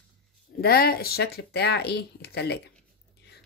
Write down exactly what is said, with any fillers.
ده الشكل بتاع ايه التلاجة.